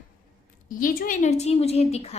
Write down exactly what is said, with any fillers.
ये जो एनर्जी मुझे दिखा